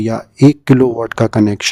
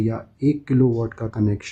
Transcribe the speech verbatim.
या एक किलोवाट का कनेक्शन